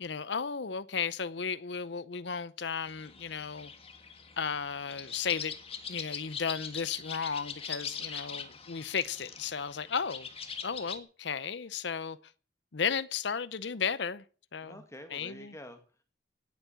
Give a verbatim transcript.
You know, oh, okay, so we we will we won't um, you know, uh say that, you know, you've done this wrong because, you know, we fixed it. So I was like, "Oh, oh, okay." So then it started to do better. So Okay, well, there you maybe go.